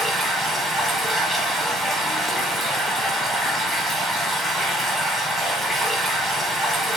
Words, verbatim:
(no speech)